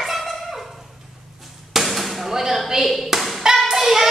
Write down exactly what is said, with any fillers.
Rồi, mời tập đi.